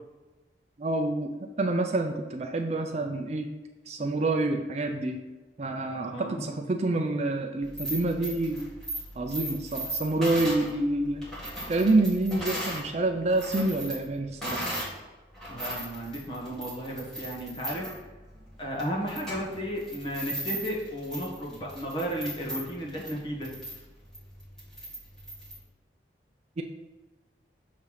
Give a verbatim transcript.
اه حتى انا مثلا كنت بحب مثلا ايه الساموراي والحاجات دي، فاعتقد اه. ثقافتهم ال- القديمه دي عظيمه الصراحه. ساموراي ال- تقريبا النينجا، مش عارف ده صيني ولا ياباني الصراحه. لا ما عنديش معلومة والله، بس يعني انت عارف، آه، اهم حاجة بس ايه، ن- نتفق ونخرج بقى، نغير ال- الروتين اللي احنا فيه ده.